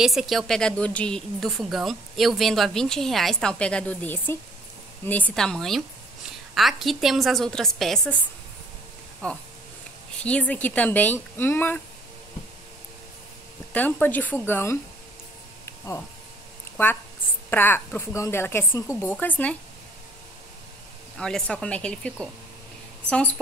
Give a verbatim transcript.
Esse aqui é o pegador de, do fogão. Eu vendo a vinte reais, tá? O pegador desse, nesse tamanho. Aqui temos as outras peças. Ó, fiz aqui também uma tampa de fogão. Ó, quatro para pro fogão dela, que é cinco bocas, né? Olha só como é que ele ficou. São os